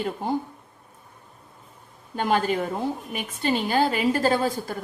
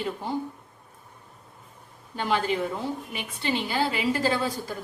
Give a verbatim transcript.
இருக்கும். இந்த மாதிரி வரும். நெக்ஸ்ட் நீங்க ரெண்டு தடவை சுத்துறது